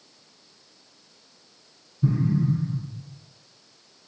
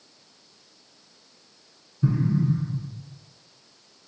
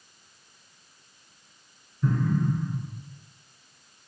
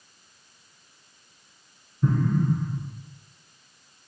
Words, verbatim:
(no speech)